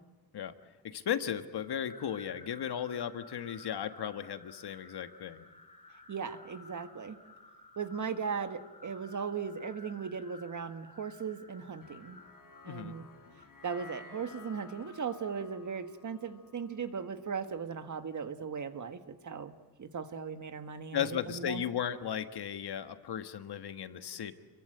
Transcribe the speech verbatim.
Yeah. Expensive, but very cool, yeah, given all the opportunities, yeah, I'd probably have the same exact thing. Yeah, exactly. With my dad, it was always everything we did was around horses and hunting, and Mhm. that was it. Horses and hunting, which also is a very expensive thing to do, but with for us, it wasn't a hobby, that was a way of life. It's how it's also how we made our money I and was about to everything say else. you weren't like a, uh, a person living in the city.